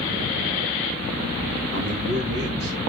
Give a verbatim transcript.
I mean, we're niggas.